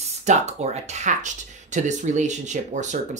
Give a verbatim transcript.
stuck or attached to this relationship or circumstance.